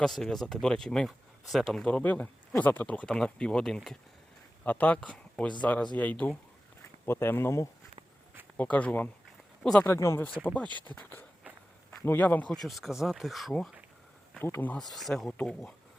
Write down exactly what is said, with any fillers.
коси в'язати. До речі, ми все там доробили. Ну, завтра трохи, там на півгодинки. А так, ось зараз я йду по темному. Покажу вам. Ну, завтра днем ви все побачите тут. Ну, я вам хочу сказати, що тут у нас все готово.